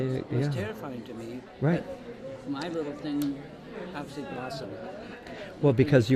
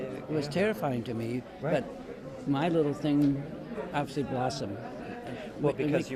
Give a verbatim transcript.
It was yeah. terrifying to me, right. but my little thing obviously blossomed. Well, because you